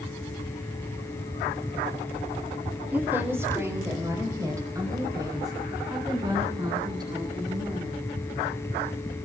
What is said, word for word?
Two famous springs at Martin Head, on Great Plains, have been run upon from time immemorial.